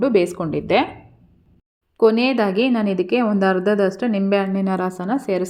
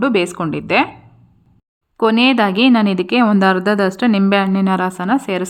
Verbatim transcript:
ಬೇಯಿಸ್ಕೊಂಡಿದ್ದೆ. ಕೊನೆಯದಾಗಿ ನಾನು ಇದಕ್ಕೆ ಒಂದು ಅರ್ಧದಷ್ಟು ನಿಂಬೆಹಣ್ಣಿನ ರಸನ ಸೇರಿಸ್ತೀನಿ.